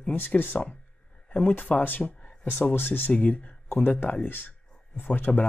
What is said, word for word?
inscrição. É muito fácil, é só você seguir com detalhes. Um forte abraço.